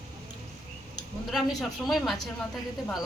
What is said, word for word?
বন্ধুরা আমি সবসময় মাছের মাথা খেতে ভালো